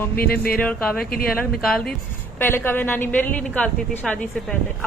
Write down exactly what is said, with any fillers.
Mummy ने मेरे और काव्या के लिए अलग निकाल दी। पहले काव्या नानी मेरे लिए निकालती थी शादी से पहले।